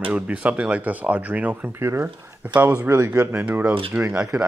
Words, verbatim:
It would be something like this Arduino computer. If I was really good and I knew what I was doing, I could